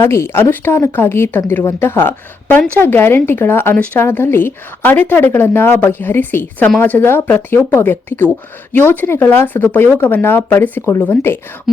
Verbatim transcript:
ಅನುಷ್ಠಾನಕ್ಕಾಗಿ ತಂದಿರುವಂತಹ ಪಂಚ ಗ್ಯಾರಂಟಿಗಳ ಅನುಷ್ಠಾನದಲ್ಲಿ ಅಡೆತಡೆಗಳನ್ನು ಬಗೆಹರಿಸಿ ಸಮಾಜದ ಪ್ರತಿಯೊಬ್ಬ ವ್ಯಕ್ತಿಗೂ ಯೋಜನೆಗಳ ಸದುಪಯೋಗವನ್ನು ಪಡಿಸಿಕೊಳ್ಳುವಂತೆ